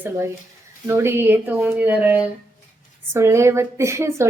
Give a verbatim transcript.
ಸಲುವಾಗಿ ನೋಡಿ ಏನ್ ತಗೊಂಡಿದ್ದಾರೆ ಸೊಳ್ಳೆ ಬತ್ತಿ.